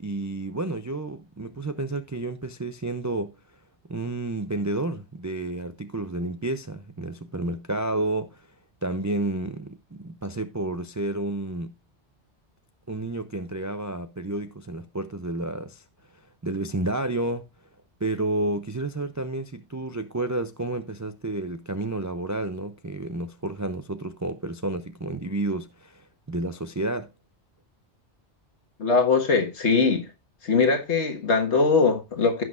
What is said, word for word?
Y bueno, yo me puse a pensar que yo empecé siendo un vendedor de artículos de limpieza en el supermercado. También pasé por ser un, un niño que entregaba periódicos en las puertas de las, del vecindario. Pero quisiera saber también si tú recuerdas cómo empezaste el camino laboral, ¿no? Que nos forja a nosotros como personas y como individuos de la sociedad. Hola José, sí, sí, mira que dando lo que